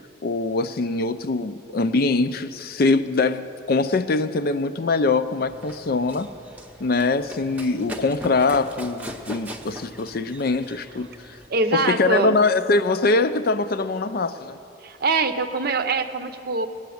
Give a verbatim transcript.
ou assim, em outro ambiente, você deve com certeza entender muito melhor como é que funciona, né, assim, o contrato, assim, os procedimentos, tudo. Exato. Porque querendo ou não, você que tá botando a mão na massa, né? É, então como eu, é, como tipo,